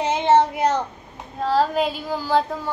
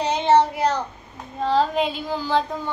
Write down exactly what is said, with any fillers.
यार मेरी मम्मा तो